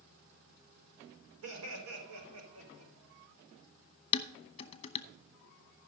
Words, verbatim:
(no speech)